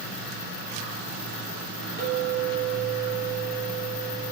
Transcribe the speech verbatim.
(no speech)